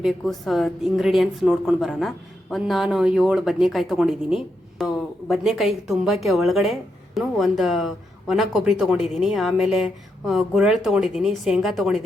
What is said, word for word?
ಬೇಕು ಸ ಇಂಗ್ರೀಡಿಯೆಂಟ್ಸ್ ನೋಡ್ಕೊಂಡು ಬರೋಣ. ಒಂದು ನಾನು ಏಳು ಬದನೆಕಾಯಿ ತೊಗೊಂಡಿದ್ದೀನಿ. ಬದನೆಕಾಯಿ ತುಂಬಕ್ಕೆ ಒಳಗಡೆ ಒಂದು ಒಣ ಕೊಬ್ಬರಿ ತೊಗೊಂಡಿದ್ದೀನಿ, ಆಮೇಲೆ ಗುರಳ್ ತೊಗೊಂಡಿದ್ದೀನಿ, ಶೇಂಗಾ ತೊಗೊಂಡಿದ್ದೀನಿ.